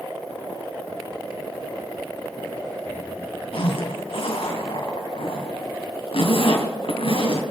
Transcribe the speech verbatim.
(no speech)